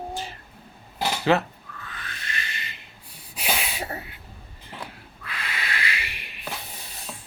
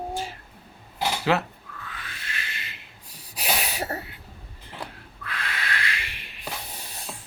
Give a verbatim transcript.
Coba.